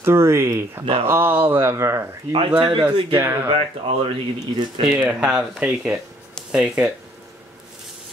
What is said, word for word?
three. No. Oliver, you I let us down. I typically give it back to Oliver and he can eat it. Here, have it. Take it. Take it.